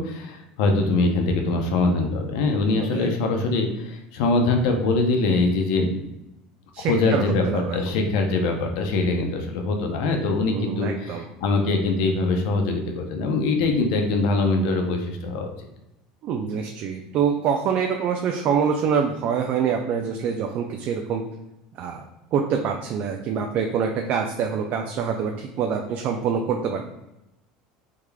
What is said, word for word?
হয়তো তুমি এখান থেকে তোমার সমাধান পাবে। হ্যাঁ? উনি আসলে ওকে। সরাসরি সমাধানটা বলে দিলে এই যে, যে খোঁজার শেখাটা যে হতো না ব্যাপারটা, তখন। শেখার যে ব্যাপারটা সেইটা কিন্তু আসলে হতো না। হ্যাঁ? তো উনি হুম, কিন্তু একদম। আমাকে কিন্তু এইভাবে সহযোগিতা করতেন এবং এইটাই কিন্তু একজন ভালো মেন্টরের বৈশিষ্ট্য হওয়া উচিত। হুম, নিশ্চয়ই। তো কখনো এরকম আসলে সমালোচনার ভয় হয়নি আপনার যে আসলে যখন কিছু এরকম আ করতে পারছেন না কিংবা আপনার কোন একটা কাজ দেখা হলো কাজটা হয়তোবা ঠিকমতো আপনি সম্পন্ন করতে পারেন